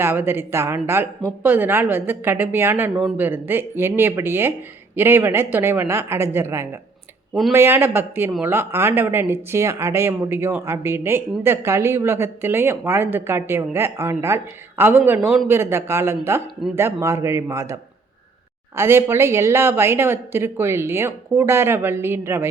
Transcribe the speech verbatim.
அவதரித்த ஆண்டாள் முப்பது நாள் வந்து கடுமையான நோன்பு இருந்து எண்ணியபடியே இறைவனை துணைவனாக அடைஞ்சிடுறாங்க. உண்மையான பக்தியின் மூலம் ஆண்டவனை நிச்சயம் அடைய முடியும் அப்படின்னு இந்த கலி உலகத்திலையும் வாழ்ந்து காட்டியவங்க ஆண்டாள். அவங்க நோன்பு இருந்த காலம்தான் இந்த மார்கழி மாதம். அதே போல் எல்லா வைணவ திருக்கோயில்லையும் கூடார வள்ளின்ற